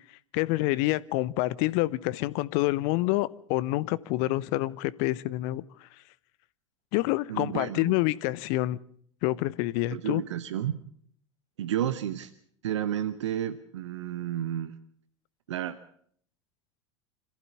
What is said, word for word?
¿Qué preferiría, compartir la ubicación con todo el mundo o nunca poder usar un G P S de nuevo? Yo creo que compartir mi Bueno, ubicación, yo preferiría. compartir ¿Tú? ubicación. Yo, sinceramente, mm, la